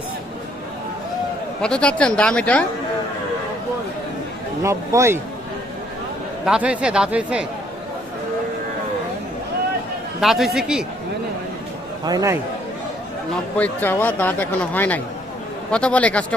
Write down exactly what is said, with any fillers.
কত চাচ্ছেন দাম এটা? নব্বই। দাঁত হয়েছে? দাঁত হয়েছে? দাঁত হয়েছে কি? হয় নাই। নব্বই চাওয়া, দাঁত এখনো হয় নাই। কত বলে কাস্টমার?